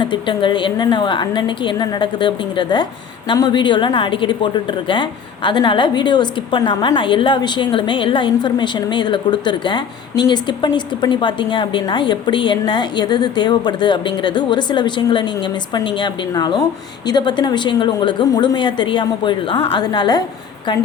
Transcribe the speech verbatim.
திட்டங்கள் என்னென்ன அன்னன்னைக்கு என்ன நடக்குது அப்படிங்கிறத நம்ம வீடியோவில் நான் அடிக்கடி போட்டுட்ருக்கேன். அதனால் வீடியோவை ஸ்கிப் பண்ணாமல் நான் எல்லா விஷயங்களுமே எல்லா இன்ஃபர்மேஷனுமே இதில் கொடுத்துருக்கேன். நீங்கள் ஸ்கிப் பண்ணி ஸ்கிப் பண்ணி பார்த்தீங்க அப்படின்னா எப்படி என்ன எது எது தேவைப்படுது அப்படிங்கிறது ஒரு சில விஷயங்களை நீங்கள் மிஸ் பண்ணீங்க அப்படின்னாலும் இதை பற்றின விஷயங்கள் உங்களுக்கு முழுமையாக தெரியாமல் போயிடலாம். அதனால் கண்டி